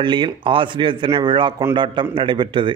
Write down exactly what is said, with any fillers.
பள்ளியில் ஆசிரியர் தின விழா கொண்டாட்டம் நடைபெற்றது.